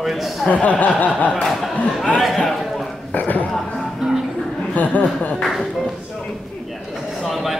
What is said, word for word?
It's, I have one. So, yeah, song by